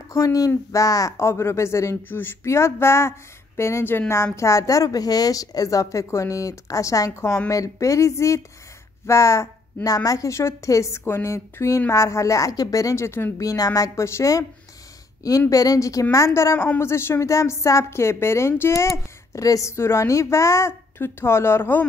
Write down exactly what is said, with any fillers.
کنین و آب رو بذارین جوش بیاد و برنج نم کرده رو بهش اضافه کنید. قشنگ کامل بریزید و نمکش رو تست کنید. تو این مرحله اگه برنجتون بی نمک باشه، این برنجی که من دارم آموزش رو میدم سبک برنج رستورانی و تو تالارها